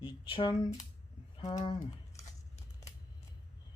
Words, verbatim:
이천 아